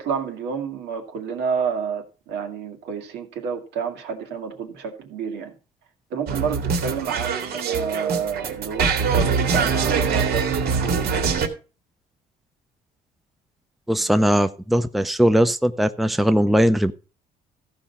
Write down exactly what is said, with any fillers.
نطلع من اليوم كلنا يعني كويسين كده وبتاع، مش حد فينا مضغوط بشكل كبير يعني. انت ممكن برضه تتكلم عن آه، اللي هو بص، انا في الضغط بتاع الشغل يا اسطى، انت عارف ان انا شغال اونلاين ريم-